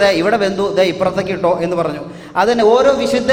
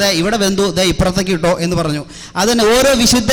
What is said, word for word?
ഇവിടെ വെന്തു ദേ ഇപ്പുറത്തേക്ക് ഇട്ടോ എന്ന് പറഞ്ഞു. അതിന് ഓരോ വിശുദ്ധ